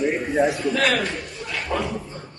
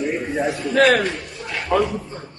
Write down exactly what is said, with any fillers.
Yes.